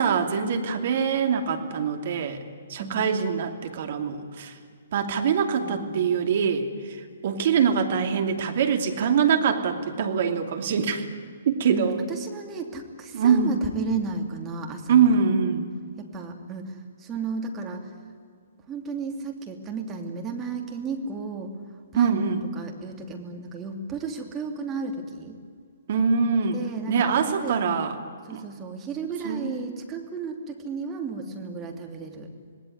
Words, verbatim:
全然食べなかったので、社会人になってからも、まあ食べなかったっていうより、起きるのが大変で食べる時間がなかったって言った方がいいのかもしれないけど。私もね、たくさんは食べれないかな、朝うは。んやっぱ、うん、その、だから、本当にさっき言ったみたいに目玉焼きにこう、うんうパンとんかいう時はもうなんかよっぽど食欲のある時うんうで、んなんね、か朝か夜、らそうそうそう、お昼ぐらそい近くの時にはもうそのぐらい食べれる。